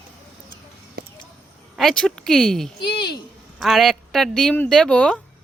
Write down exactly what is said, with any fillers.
এই ছুটকি, আর একটা ডিম দেব।